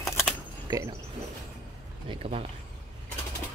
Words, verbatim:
kệ nó. Đấy các bác ạ.